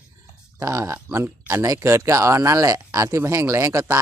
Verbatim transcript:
ถ้ามันอันไหนเกิดก็เอาอันนั้นแหละอันที่มันแห้งแล้งก็ตาย